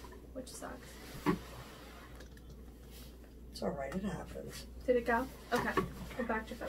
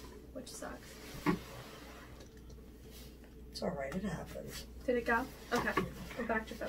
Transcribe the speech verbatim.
which sucks. It's alright, it happens. Did it go? Okay, we're back to focus.